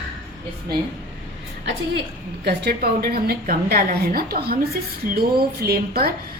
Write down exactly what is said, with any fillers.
इसमें। अच्छा, ये कस्टर्ड पाउडर हमने कम डाला है ना, तो हम इसे स्लो फ्लेम पर